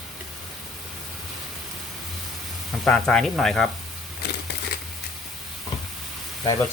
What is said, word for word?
น้ำตาลทรายนิดหน่อยครับได้รส